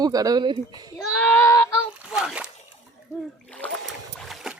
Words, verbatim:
கடவுளே